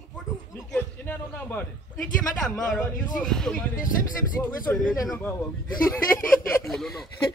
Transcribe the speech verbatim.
Because in no nobody. It madam, you see, the same same situation.